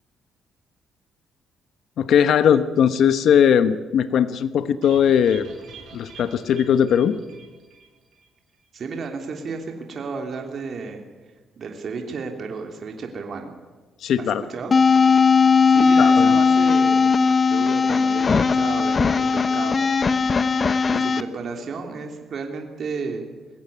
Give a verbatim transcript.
Ok, Jairo, entonces eh, me cuentas un poquito de los platos típicos de Perú. Sí, mira, no sé si has escuchado hablar de, del ceviche de Perú, el ceviche peruano. Sí, ¿Has claro. escuchado? Sí, mira, es a base de, un- bueno, ya has escuchado de, de pescado. Y su preparación es realmente